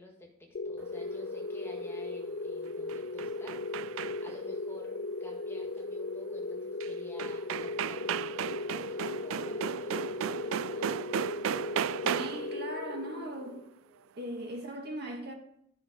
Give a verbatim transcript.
los de texto, o sea, yo sé que allá en, en donde tú estás, a lo mejor cambia, cambia un poco, entonces quería... Sí, claro, ¿no? Eh, esa última vez que